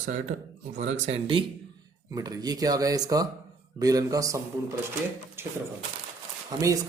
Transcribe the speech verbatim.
साठ वर्ग सेंटीमीटर। ये क्या आ गया इसका बेलन का संपूर्ण पृष्ठीय क्षेत्रफल। हमें इसका